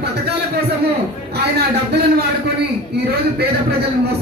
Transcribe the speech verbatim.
పథకాల కోసము ఆయన డబ్బులను వాడుకొని ఈ రోజు పేద ప్రజలను